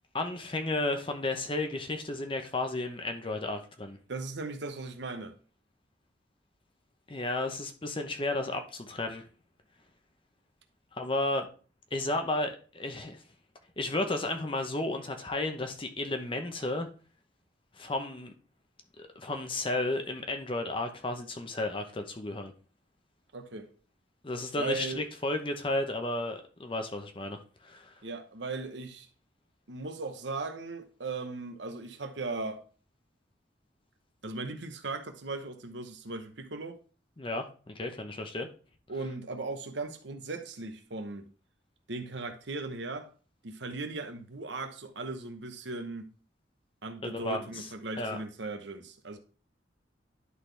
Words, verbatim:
Anfänge von der Cell-Geschichte sind ja quasi im Android-Arc drin. Das ist nämlich das, was ich meine. Ja, es ist ein bisschen schwer, das abzutrennen. Aber ich sag mal, ich, ich würde das einfach mal so unterteilen, dass die Elemente vom, von Cell im Android-Arc quasi zum Cell-Arc dazugehören. Okay. Das ist dann nicht Weil, strikt folgengeteilt, aber du weißt, was ich meine. ja, weil ich muss auch sagen, ähm, also ich habe ja, also mein Lieblingscharakter zum Beispiel aus dem Versus ist zum Beispiel Piccolo. Ja, okay, kann ich verstehen. Und aber auch so ganz grundsätzlich von den Charakteren her, die verlieren ja im Bu-Arc so alle so ein bisschen an Bedeutung im Relevanz. Vergleich zu den Ja. Saiyajins. Also